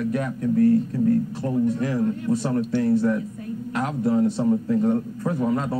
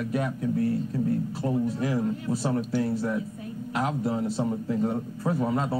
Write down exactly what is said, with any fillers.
The gap can be can be closed in with some of the things that I've done and some of the things. First of all, I'm not the